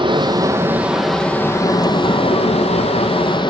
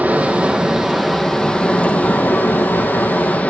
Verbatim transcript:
(no speech)